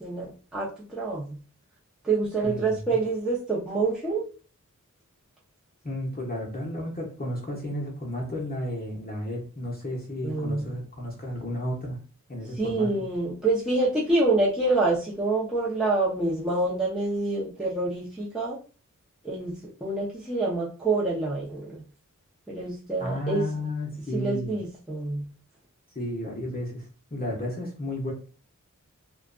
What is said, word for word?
Tiene harto trabajo. ¿Te gustan otras pelis de stop motion? Mm, Pues la verdad, la única que conozco así en ese formato es la de la E P. No sé si conoces, Mm, conozcas alguna otra en ese formato. Sí, pues fíjate que una que va así como por la misma onda medio terrorífica es una que se llama Coraline. Pero esta es, Ah, si la has sí, visto. sí, varias veces. Y la verdad esa es muy buena.